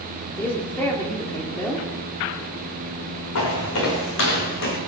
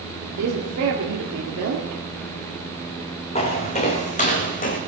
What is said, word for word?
Deze verder niet meer wel.